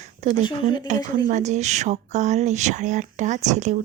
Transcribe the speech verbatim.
তো দেখুন এখন বাজে সকাল এই সাড়ে আটটা, ছেলে